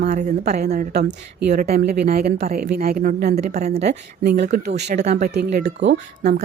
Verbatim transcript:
മാറിയതെന്ന് പറയുന്നുണ്ട് കേട്ടോ. ഈ ഒരു ടൈമിൽ വിനായകൻ പറയ വിനായകനോട് നന്ദിനി പറയുന്നുണ്ട്, നിങ്ങൾക്ക് ട്യൂഷൻ എടുക്കാൻ പറ്റിയെങ്കിൽ എടുക്കൂ, നമുക്ക്